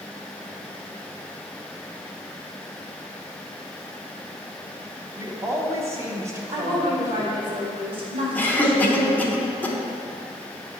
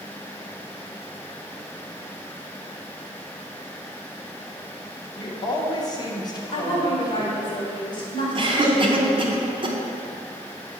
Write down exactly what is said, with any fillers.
It always seems to